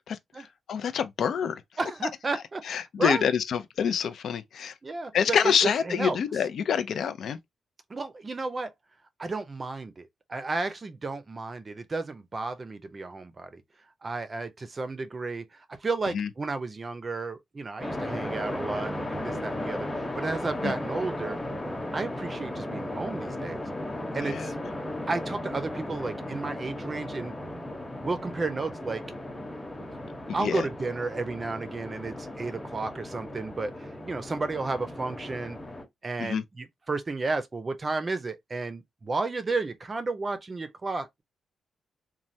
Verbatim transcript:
That oh, that's a bird. Dude, that Right. is so that is so funny. Yeah, And it's but kinda it it sad it that you do helps. that. You gotta get out, man. Well, you know what? I don't mind it. I, I actually don't mind it. It doesn't bother me to be a homebody. I, I to some degree, I feel like Mhm, when I was younger, you know, I used to hang out a lot and this, that, and the other. But as I've mhm. gotten older, I appreciate just being home these days. And Yeah, it's man. I talk to other people like in my age range and we'll compare notes like I'll go Yeah. to dinner every now and again, and it's eight o'clock or something, but, you know, somebody will have a function, and Mhm. you first thing you ask, "Well, what time is it?" And while you're there, you're kinda watching your clock